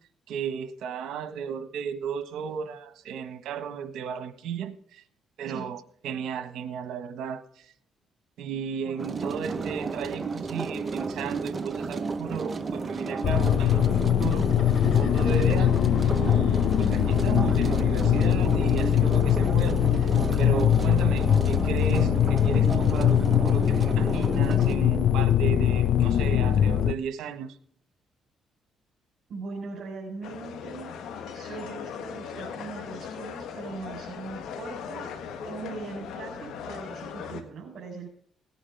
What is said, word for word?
que está alrededor de dos horas en carro desde Barranquilla, Sí. pero genial, genial, la verdad. Y en todo este trayecto sigue pensando en cosas a futuro, pues me vine acá buscando un futuro, un futuro ideal, y pues aquí estamos en la universidad y haciendo lo que se pueda. Pero cuéntame, ¿qué crees que quieres tú para tu futuro? ¿Qué te imaginas en un par de, de, no sé, alrededor de diez años? Bueno, realmente es un poco difícil de decirlo, pero más o menos tengo muy en claro cuál es el futuro, ¿no? ¿Cuál es el